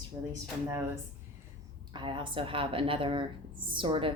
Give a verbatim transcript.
release from those. I also have another sort of